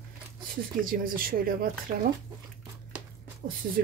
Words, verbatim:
Süzgecimizi şöyle batıralım. O süzül